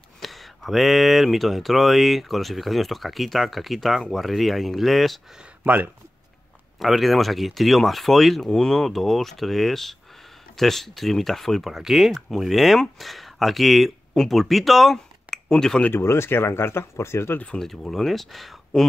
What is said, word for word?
A ver, Mito de Troy, cosificación, esto es caquita, caquita, guarrería en inglés. Vale, a ver qué tenemos aquí. Triomas foil, uno, dos, tres, tres triomitas foil por aquí, muy bien. Aquí un pulpito, un tifón de tiburones, que gran carta, por cierto, el tifón de tiburones. Un